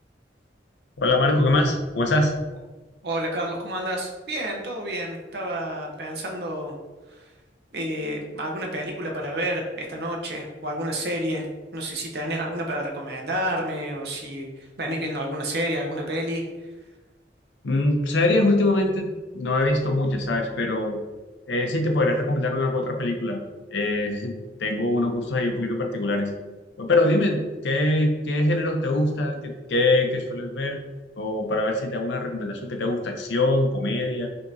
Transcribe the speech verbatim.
Hola Marco, ¿qué más? ¿Cómo estás? Hola Carlos, ¿cómo andás? Bien, todo bien. Estaba pensando eh, alguna película para ver esta noche o alguna serie. No sé si tenés alguna para recomendarme o si venís viendo alguna serie, alguna peli. Mm, series últimamente no he visto muchas, ¿sabes? Pero eh, sí te podría recomendar una u otra película. Eh, tengo unos gustos ahí un poquito particulares. Pero dime, ¿qué, qué géneros te gustan? ¿Qué, qué, qué sueles ver? O para ver si te hago una recomendación que te gusta, acción, comedia.